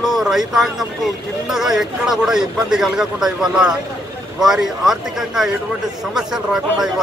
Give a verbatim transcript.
రైతాంగంకు చిన్నగా ఎక్కడ కూడా ఇబ్బంది కలగకుండా ఇవ్వాలా, వారి ఆర్థికంగా ఎటువంటి సమస్యలు రాకుండా ఇవ్వాలి.